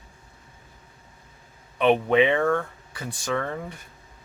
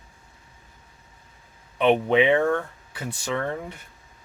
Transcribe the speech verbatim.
aware, concerned